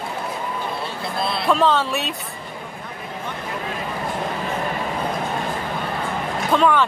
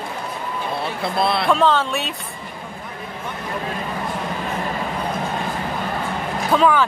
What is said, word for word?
Oh, come on. Come on, Leafs. Come on.